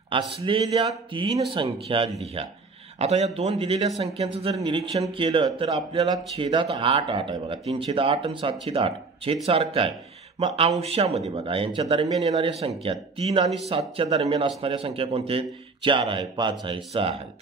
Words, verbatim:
असलेल्या तीन संख्या लिहा। आता या दोन दिलेल्या संख्यांचं जर निरीक्षण केलं तर आपल्याला छेदात आठ आठ आहे बघा, तीन छेद आठ आणि सात छेद आठ, छेद सारखा आहे। मग अंशामध्ये बघा यांच्या दरम्यान येणाऱ्या संख्या तीन आणि सातच्या दरम्यान असणाऱ्या संख्या कोणत्या आहेत? चार आहे, पाच आहे, सहा आहे।